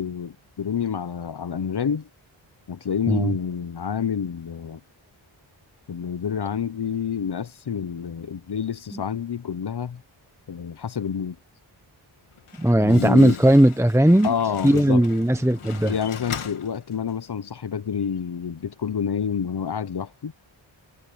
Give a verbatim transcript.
بريميوم على على انغامي، مم. هتلاقيني عامل في اللايبرري عندي مقسم ال- البلاي ليستس عندي كلها آه، حسب المود. اه يعني انت عامل مثلا قائمة اغاني اه فيها بالظبط. الناس اللي بتحبها. يعني مثلا في وقت ما انا مثلا صاحي بدري والبيت كله نايم وانا قاعد لوحدي،